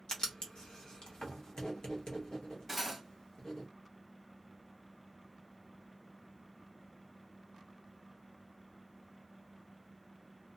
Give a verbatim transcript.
(no speech)